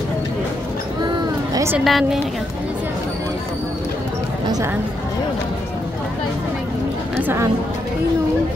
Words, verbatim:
Ay, sedan nih kan. Nasaan? Nasaan?